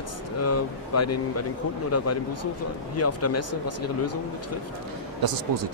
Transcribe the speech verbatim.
Äh, bei den, bei den Kunden oder bei den Besuchern hier auf der Messe, was ihre Lösungen betrifft? Das ist positiv.